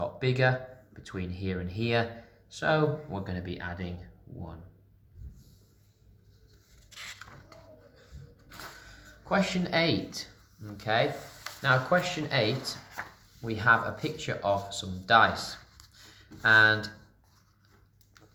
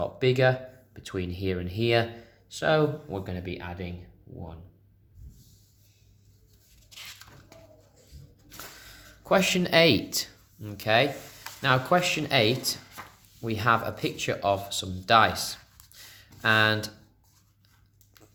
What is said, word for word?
a lot bigger between here and here, so we're going to be adding one. Question eight. Okay, now question eight, we have a picture of some dice, and